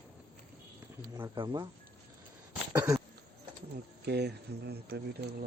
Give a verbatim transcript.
makamu. Oke, sampai video